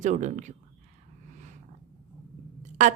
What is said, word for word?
जोडून घेऊ.